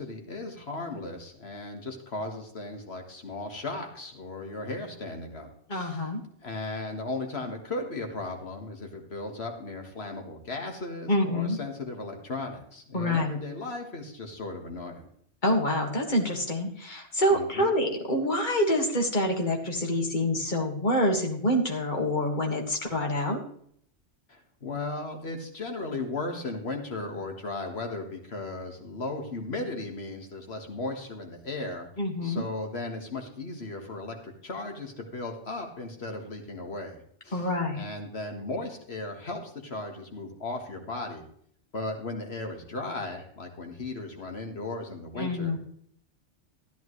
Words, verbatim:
is harmless and just causes things like small shocks or your hair standing up. Uh-huh. And the only time it could be a problem is if it builds up near flammable gases or Mm-hmm. sensitive electronics. In Right. everyday life, it's just sort of annoying. Oh, wow. That's interesting. So tell Mhm. me, why does the static electricity seem so worse in winter or when it's dried out? Well, it's generally worse in winter or dry weather because low humidity means there's less moisture in the air. Mm-hmm. So then it's much easier for electric charges to build up instead of leaking away. Right. And then moist air helps the charges move off your body. But when the air is dry, like when heaters run indoors in the winter, Mm-hmm.